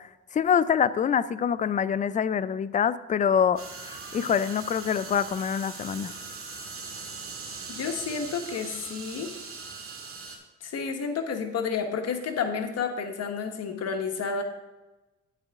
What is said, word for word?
Sí me gusta el atún, así como con mayonesa y verduritas, pero híjole, no creo que lo pueda comer en una semana. Yo siento que sí. Sí, siento que sí podría, porque es que también estaba pensando en sincronizar